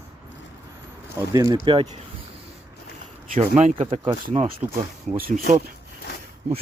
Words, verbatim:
один і п'ять. Чорненька така, ціна штука вісімсот.